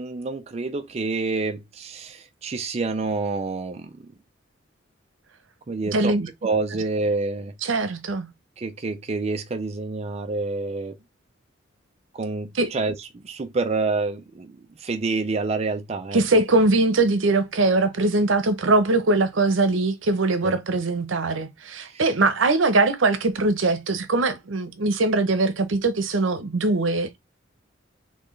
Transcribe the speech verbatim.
Non credo che ci siano, mhmm, come dire, Delle troppe cose certo. che che che riesca a disegnare con Che cioè s super, mhmm, fedeli alla realtà, Che sei ecco. convinto di dire: "Okay, ho rappresentato proprio quella cosa lì che volevo Sì. rappresentare." Beh, ma hai magari qualche progetto siccome, mhmm, mi sembra di aver capito che sono due